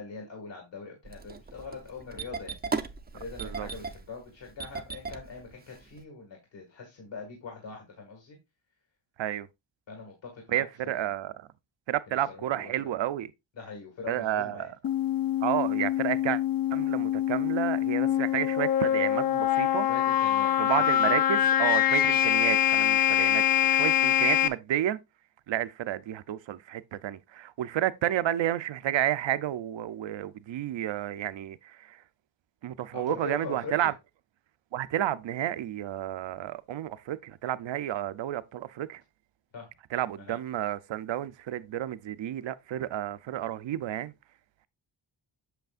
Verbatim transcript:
اللي هي الاول على الدوري او الثاني على الدوري، مش ده غلط قوي من الرياضه يعني. لازم حاجه بتحبها وبتشجعها في اي كان اي مكان كانت فيه، وانك تتحسن بقى بيك واحده واحده، فاهم قصدي؟ ايوه، فانا متفق وهي معاك في فرقه فرقه حته بتلعب كوره الصراحه. حلوه قوي. ده حقيقي، وفرقه فرقه مظلومه يعني. اه يعني فرقه كامله متكامله، هي بس محتاجه شويه تدعيمات بسيطه شويه في امكانيات بعض بس. المراكز، اه شويه امكانيات كمان، مش تدعيمات، شويه امكانيات ماديه. لا الفرقه دي هتوصل في حته تانية. والفرقه التانية بقى اللي هي مش محتاجه اي حاجه و... و... ودي آه، يعني متفوقه افريقيا جامد، في افريقيا. وهتلعب وهتلعب نهائي آه، امم افريقيا، هتلعب نهائي آه، دوري ابطال افريقيا. صح. هتلعب ده حقيقي. قدام آه، سان داونز. فرقه بيراميدز دي لا فرقه فرقه رهيبه يعني.